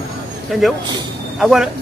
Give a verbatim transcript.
Can you? I want to.